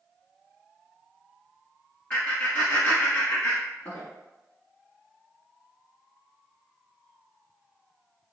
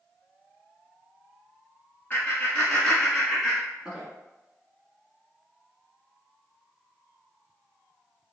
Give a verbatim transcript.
Okay.